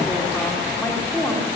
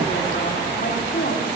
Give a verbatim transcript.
my point